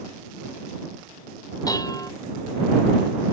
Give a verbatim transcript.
(no speech)